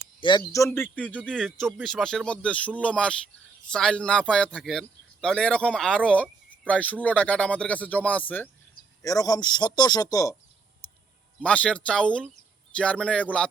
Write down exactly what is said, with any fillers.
একজন ব্যক্তি যদি চব্বিশ মাসের মধ্যে ষোলো মাস চাইল না পায়ে থাকেন, তাহলে এরকম আরও প্রায় ষোলোটা কার্ড আমাদের কাছে জমা আছে। এরকম শত শত মাসের চাউল চেয়ারম্যানের এগুলো